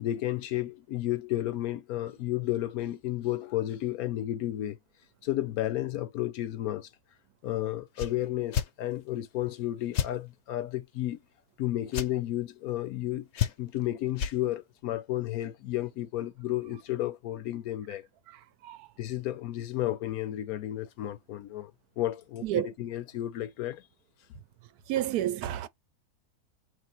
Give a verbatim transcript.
They can shape youth development, uh, youth development in both positive and negative way. So the balanced approach is must. Uh, awareness and responsibility are are the key to making the youth, uh, youth to making sure smartphone help young people grow instead of holding them back. This is the this is my opinion regarding the smartphone. Uh, what Yes, anything else you would like to add? yes, yes.